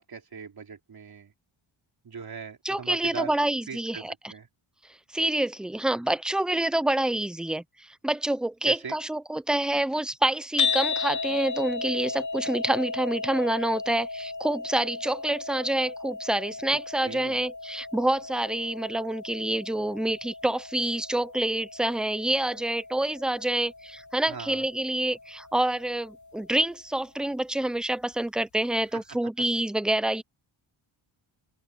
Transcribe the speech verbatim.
कैसे बजट में जो है बच्चों के लिए तो धमाकेदार बड़ा पेश ईज़ी कर है। सकते हैं? सीरियसली हाँ, बच्चों के लिए तो बड़ा इजी है। बच्चों को केक कैसे? का शौक होता है, वो स्पाइसी कम खाते हैं तो उनके लिए सब कुछ मीठा मीठा मीठा मंगाना होता है। खूब सारी चॉकलेट्स आ जाए, खूब सारे स्नैक्स आ ओके। जाएं, बहुत सारी मतलब उनके लिए जो मीठी टॉफीज चॉकलेट्स हैं ये आ जाए, टॉयज आ जाएं, है ना, हाँ, हाँ। खेलने के लिए। और ड्रिंक्स, सॉफ्ट ड्रिंक बच्चे हमेशा पसंद करते हैं तो फ्रूटीज वगैरह